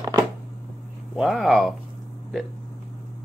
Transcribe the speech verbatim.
Wow.